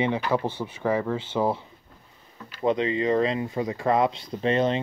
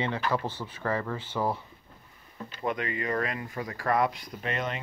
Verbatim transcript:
in a couple subscribers, so whether you're in for the crops, the baling,